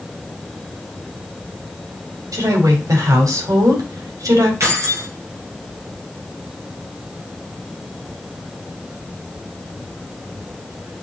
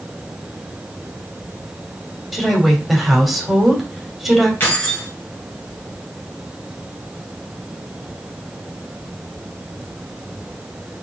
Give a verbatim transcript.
Should I wake the household? Should I...